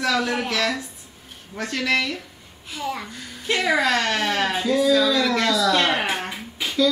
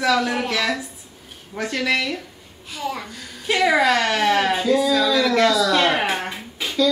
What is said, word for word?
Our little guest. What's your name? Kara. Kara. This is our little guest, Kara.